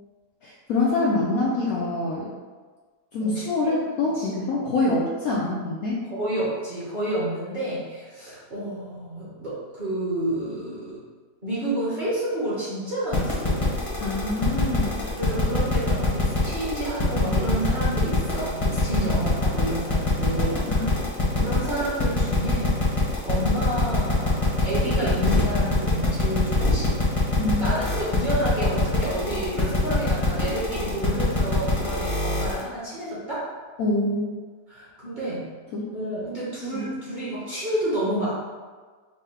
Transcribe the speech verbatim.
그런 사람 만나기가 좀 어 수월했어? 거기서? 거의 없지 않아 근데? 거의 없지. 거의 없는데 어 너 그 미국은 페이스북을 진짜 많이 쓰거든. 아. 그래서 그런 데서 막 익스체인지하고 막 그런 사람들이 있어. 익스체인지 언어라고 이런 사람들. 그런 사람들 중에 엄마 아기가 있는 사람들이 제일 좋지. 나는 음. 근데 우연하게 어떻게 어디 레스토랑에 갔다가 애들끼리 놀면서 그다음에 엄마랑 하나 친해졌다? 어. 근데 좋 어 근데 둘 둘이 막 취미도 너무 막